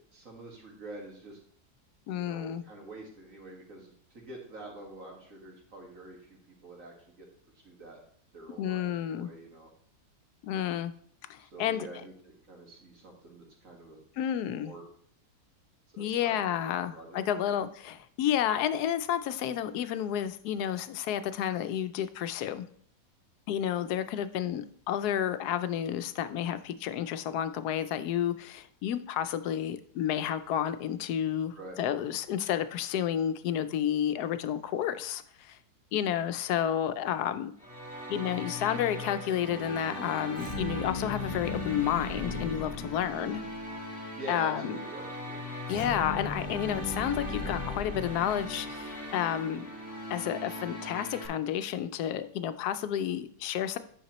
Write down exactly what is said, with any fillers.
some of this regret is just you know, mm. kind of wasted anyway, because to get to that level, I'm sure there's probably very few people that actually get to pursue that their whole mm. life anyway, you know. Mm. So and yeah, I need to kind of see something that's kind of a mm. more yeah, like a little yeah, and and it's not to say though, even with, you know, s say at the time that you did pursue, you know, there could have been other avenues that may have piqued your interest along the way that you you possibly may have gone into Right. those instead of pursuing, you know, the original course. You know, so um, you know, you sound very calculated in that um, you know, you also have a very open mind and you love to learn. Yeah, Um, absolutely. yeah, and I and you know, it sounds like you've got quite a bit of knowledge um, as a, a fantastic foundation to, you know, possibly share some